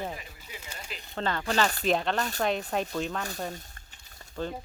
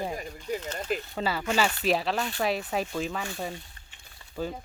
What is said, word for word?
คนหนาคนหนาเสียกำลังใส่ใส่ปุ๋ยมันเพิ่นปุ๋ย